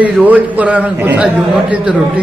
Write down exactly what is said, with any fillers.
रोज कुरान को रोटी